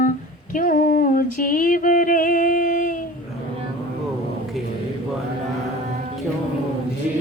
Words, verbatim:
क्यों जीव रे, क्यों जीव